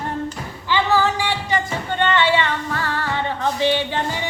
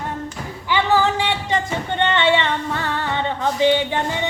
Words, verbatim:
এমন একটা ছোকরা আমার হবে জানে।